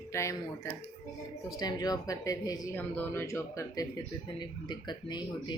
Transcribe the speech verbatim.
Time होता है। उस टाइम जॉब करते थे जी, हम दोनों जॉब करते थे तो इतनी दिक्कत नहीं होती